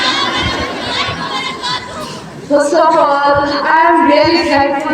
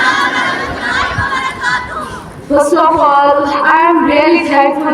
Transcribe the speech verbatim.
First of all, I am really grateful